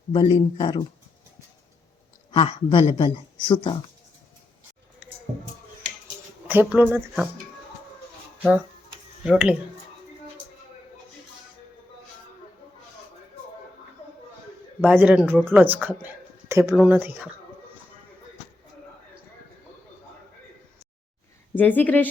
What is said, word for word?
ભલીને કરું. હા ભલે ભલે સૂતા. થેપલું નથી ખાવ? હા રોટલી. બાજરાનો રોટલો જ ખાવે, થેપલું નથી ખાવ. જય શ્રી કૃષ્ણ.